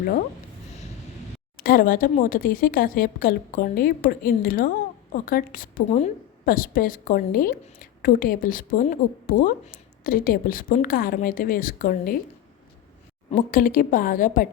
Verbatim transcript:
లో తర్వాత మూత తీసి కాసేపు కలుపుకోండి. ఇప్పుడు ఇందులో ఒక స్పూన్ పసుపు వేసుకోండి, టూ టేబుల్ స్పూన్ ఉప్పు, త్రీ టేబుల్ స్పూన్ కారం అయితే వేసుకోండి. ముక్కలకి బాగా పట్టి